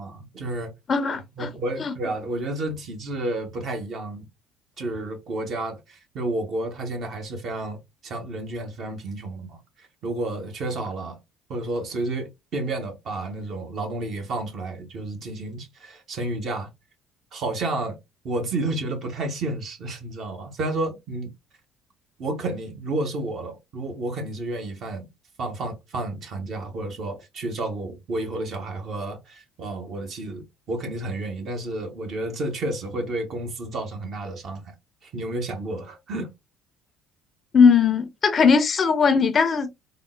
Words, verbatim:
啊，就是我我对啊，我觉得这体制不太一样，就是国家就是我国，它现在还是非常像人均还是非常贫穷的嘛。如果缺少了，或者说随随便便的把那种劳动力给放出来，就是进行生育假，好像我自己都觉得不太现实，你知道吗？虽然说，嗯，我肯定，如果是我了，如果我肯定是愿意放放放放长假，或者说去照顾我以后的小孩和呃我的妻子，我肯定是很愿意。但是我觉得这确实会对公司造成很大的伤害，你有没有想过？嗯，这肯定是个问题，但是